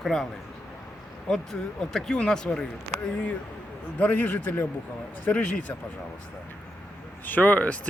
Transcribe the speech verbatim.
Крали. От, от такі у нас вори. І, дорогі жителі Обухова, стережіться, пожалуйста. Що